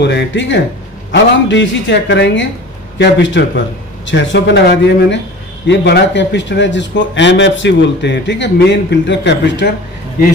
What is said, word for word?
हो रहे हैं। ठीक है, अब हम डीसी चेक करेंगे कैपेसिटर पर। छह सौ पे लगा दिया मैंने। ये बड़ा कैपेसिटर है जिसको एमएफसी बोलते हैं। ठीक है, मेन फिल्टर कैपेसिटर।